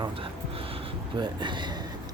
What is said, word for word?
对。